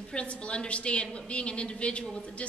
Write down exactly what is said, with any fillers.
principal understand what being an individual with a disability